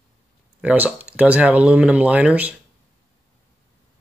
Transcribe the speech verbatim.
It also does have aluminum liners.